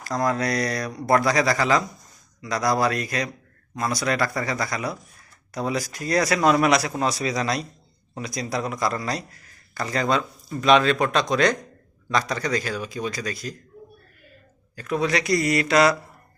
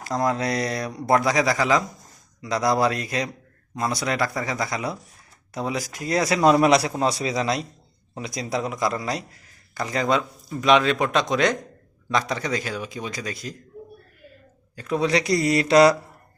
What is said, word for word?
আমার বড়দাকে দেখালাম, দাদা আবার ইকে মানুষরাই ডাক্তারকে দেখালো, তা বলে ঠিকই আছে, নর্মাল আছে, কোনো অসুবিধা নাই, কোনো চিন্তার কোনো কারণ নাই। কালকে একবার ব্লাড রিপোর্টটা করে ডাক্তারকে দেখিয়ে দেবো, কী বলছে দেখি। একটু বলছে কি এটা